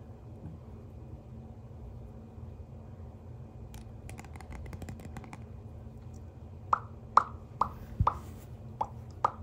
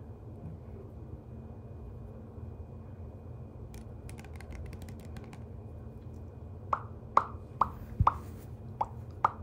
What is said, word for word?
(no speech)